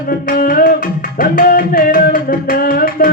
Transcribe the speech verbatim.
na na na na na na na